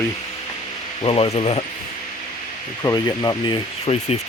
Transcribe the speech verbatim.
Well over that. We're probably getting up near three fifty.